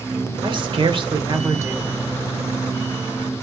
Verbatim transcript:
I scarcely ever do.